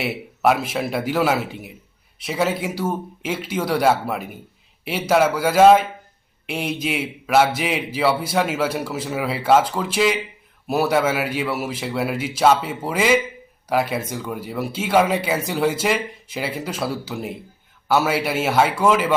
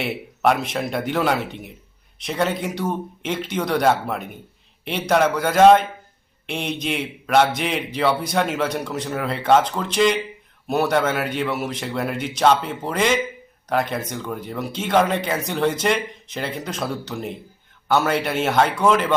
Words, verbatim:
পারমিশনটা দিল না মিটিংয়ের, সেখানে কিন্তু একটিও তো দাগ মারেনি। এর দ্বারা বোঝা যায় এই যে রাজ্যের যে অফিসার নির্বাচন কমিশনের হয়ে কাজ করছে, মমতা ব্যানার্জি এবং অভিষেক ব্যানার্জির চাপে পড়ে তারা ক্যান্সেল করেছে, এবং কী কারণে ক্যান্সেল হয়েছে সেটা কিন্তু সদুত্তর নেই। আমরা এটা নিয়ে হাইকোর্ট এবং